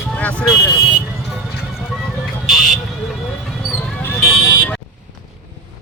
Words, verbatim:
আসলে উঠে